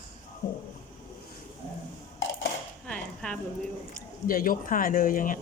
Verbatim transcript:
ถ่ายภาพรีวิวอย่ายกถ่ายเลยอย่างเงี้ย